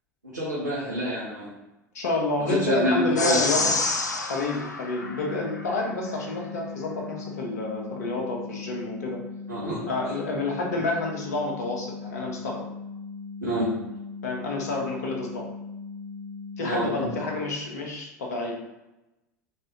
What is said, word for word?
وان شاء الله ربنا يحلها يعني معانا. ان شاء الله. ما غير تاخدش كده الحمد هم. لله يعني الواحد. حبيبي حبيبي، بب- انت عارف، بس عشان الواحد يعرف يظبط نفسه في ال- في الرياضه وفي الجيم وكده. اه. آه، ل- لحد امبارح عندي صداع متواصل، يعني انا مستغرب. اه. فاهم، انا مستغرب ان كل ده صداع. في حاجه اه. غلط، في حاجه مش مش طبيعيه.